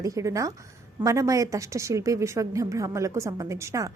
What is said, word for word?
పదిహేడున మనమయ తష్టశిల్పి విశ్వజ్ఞ బ్రాహ్మణులకు సంబంధించిన